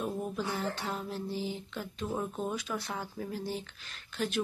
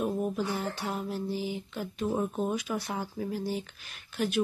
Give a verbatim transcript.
तो वो बनाया था मैंने कद्दू और गोश्त, और साथ में मैंने एक खजूर